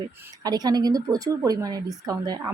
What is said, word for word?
আর এখানে কিন্তু প্রচুর পরিমাণে ডিসকাউন্ট দেয়।